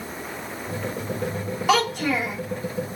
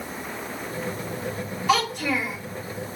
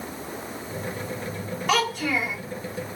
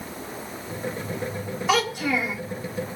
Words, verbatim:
Enter.